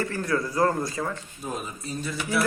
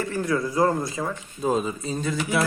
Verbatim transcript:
İndiriyoruz. Doğru mudur Kemal? Doğrudur. İndirdikten